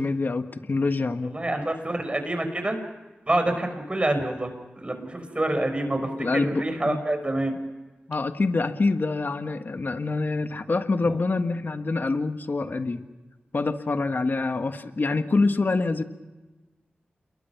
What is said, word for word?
الميديا او التكنولوجيا عموما. والله انا بقى الصور القديمه كده بقعد اضحك بكل قلبي والله لما بشوف الصور القديمه وبفتكر القلب الريحه بتاعت زمان. اه اكيد ده اكيد ده يعني انا أنا الح- احمد ربنا ان احنا عندنا البوم صور قديم، واقعد اتفرج عليها وأف... يعني كل صوره لها ذكر.